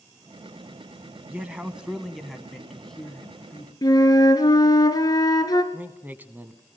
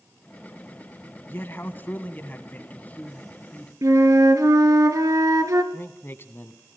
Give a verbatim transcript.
Yet how thrilling it had been to hear him plead. Frank Nixon then